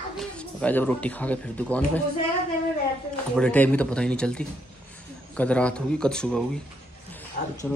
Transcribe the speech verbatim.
जब रोटी खा के फिर दुकान पे, बड़े टाइम की तो पता ही नहीं चलती, कद रात होगी कद सुबह होगी। चलो